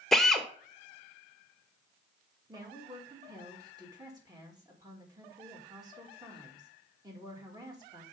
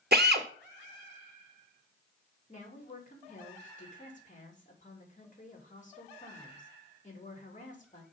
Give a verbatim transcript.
Now we were compelled to trespass upon the country of hostile tribes, and were harassed by